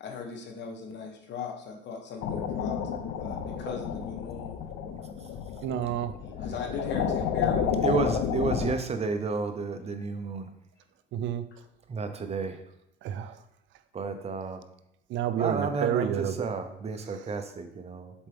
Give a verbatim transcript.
I heard you said that was a nice drop, so I thought something dropped uh, because of the new moon. No. Because I did hear it say bare moon. It was it was yesterday though, the, the new moon. Mm-hmm. Not today. Yeah. But uh, now we're in a period. I'm just uh, being sarcastic, you know.